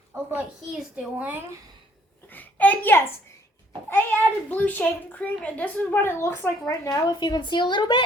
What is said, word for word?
of what he's doing. And yes, I added blue shaving cream, and this is what it looks like right now, if you can see a little bit.